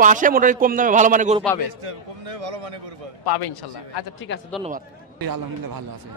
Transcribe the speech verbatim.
পাশে মোটামুটি কম দামে ভালো মানের গরু পাবে, কম দামে ভালো মানের গরু পাবে পাবে ইনশাআল্লাহ। আচ্ছা ঠিক আছে, ধন্যবাদ। আলহামদুলিল্লাহ ভালো আছে।